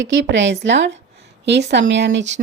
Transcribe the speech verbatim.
కి praise lord. ఈ సమయాన్ని ఇచ్చిన